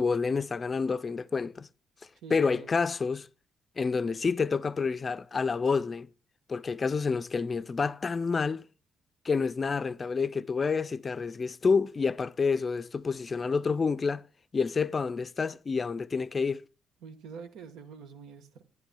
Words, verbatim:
Golden está ganando a fin de cuentas. Sí, Pero hay casos en donde sí te toca priorizar a la botlane, porque hay casos en los que el mid va tan mal que no es nada rentable de que tú vayas y te arriesgues tú, y aparte de eso, es tu posición al otro jungla y él sepa dónde estás y a dónde tiene que ir. uy, que sabe que este juego es muy extra.